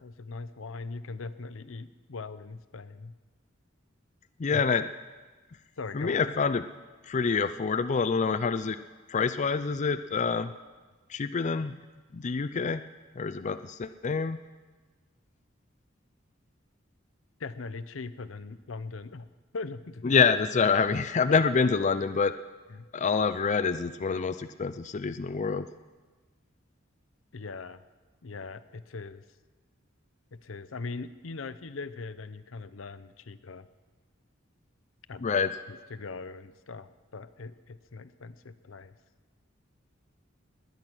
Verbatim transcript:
and some nice wine, you can definitely eat well in Spain. Yeah, and I, Sorry, for me, on. I found it pretty affordable. I don't know, how does it, price-wise, is it uh, cheaper than the U K, or is it about the same? Definitely cheaper than London. London. Yeah, that's right. I mean, I've never been to London, but all I've read is it's one of the most expensive cities in the world. Yeah, yeah, it is. It is. I mean, you know, if you live here, then you kind of learn the cheaper right places to go and stuff. But it, it's an expensive place.